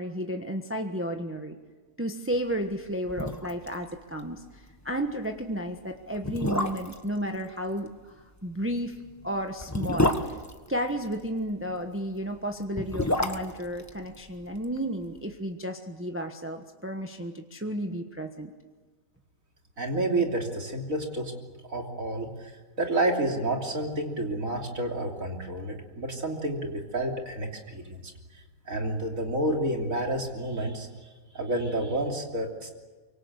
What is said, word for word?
hidden inside the ordinary, to savor the flavor of life as it comes, and to recognize that every moment, no matter how brief or small, carries within the, the you know possibility of wonder, connection, and meaning if we just give ourselves permission to truly be present. And maybe that's the simplest truth of all, that life is not something to be mastered or controlled, but something to be felt and experienced. And the, the more we embrace moments, uh, when the ones that